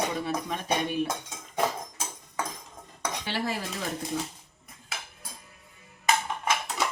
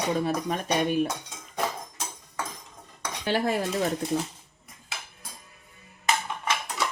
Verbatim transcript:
போடுங்க, அதுக்கு மேலே தேவையில்லை. மிளகாயை வந்து வறுத்துக்கலாம்.